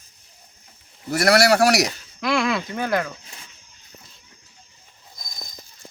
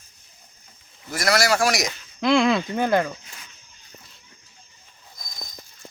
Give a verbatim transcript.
দুজনে মানে মাখাব নেকি? তুমি হ'লে আৰু